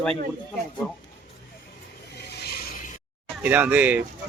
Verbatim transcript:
வாங்கி கொடுத்து போகிறோம். இதான் வந்து